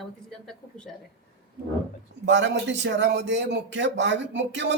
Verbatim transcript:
बारामतीची जनता खूप हुशार आहे. बारामती शहरामध्ये मुख्य भावी मुख्यमंत्री